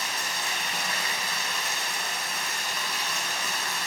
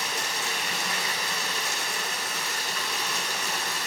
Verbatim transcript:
(no speech)